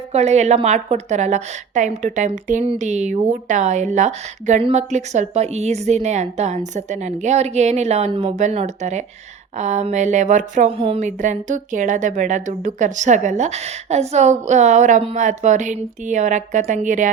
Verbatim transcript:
ವೈಫ್ಗಳೇ ಎಲ್ಲ ಮಾಡಿಕೊಡ್ತಾರಲ್ಲ time to time ತಿಂಡಿ ಊಟ ಎಲ್ಲ, ಗಂಡು ಮಕ್ಳಿಗೆ ಸ್ವಲ್ಪ ಈಸಿನೇ ಅಂತ ಅನಿಸುತ್ತೆ ನನಗೆ. ಅವ್ರಿಗೆ ಏನಿಲ್ಲ, ಒಂದು ಮೊಬೈಲ್ ನೋಡ್ತಾರೆ, ಆಮೇಲೆ ವರ್ಕ್ ಫ್ರಮ್ ಹೋಮ್ ಇದ್ದರೆ ಅಂತೂ ಕೇಳೋದೇ ಬೇಡ, ದುಡ್ಡು ಖರ್ಚಾಗಲ್ಲ. ಸೊ ಅವ್ರ ಅಮ್ಮ ಅಥವಾ ಅವ್ರ ಹೆಂಡತಿ ಅವ್ರ ಅಕ್ಕ ತಂಗಿರು